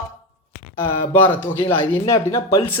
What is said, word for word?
பாரத். ஓகேங்களா, இது என்ன அப்படின்னா பல்ஸ்